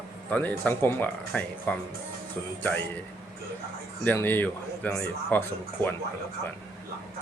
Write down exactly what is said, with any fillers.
ตอนนี้สังคมก็ให้ความสนใจเรื่องนี้อยู่เรื่องนี้พอสมควรพอสมควร